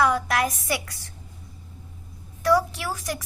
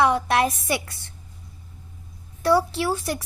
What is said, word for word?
होता है सिक्स, तो क्यू सिक्स